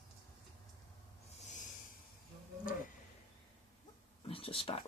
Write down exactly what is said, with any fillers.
Let's just back